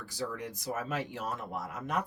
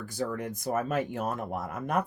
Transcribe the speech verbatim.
exerted, so I might yawn a lot. I'm not